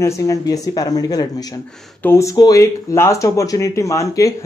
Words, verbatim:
nursing and BSc paramedical admission, तो उसको एक लास्ट अपॉर्चुनिटी मान के